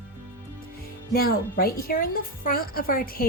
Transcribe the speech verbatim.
Now, right here in the front of our table,